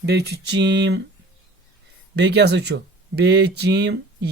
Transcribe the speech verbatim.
بیٚیہِ چھُ چیٖم بیٚیہِ کیٛاہ سا چھُ بیٚیہِ چیٖم